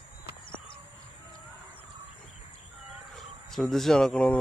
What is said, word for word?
ശ്രദ്ധിച്ച് നടക്കണമെന്ന്